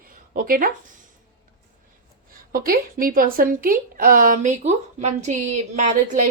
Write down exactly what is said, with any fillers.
ఓకేనా? ఓకే, మీ పర్సన్కి మీకు మంచి మ్యారేజ్ లైఫ్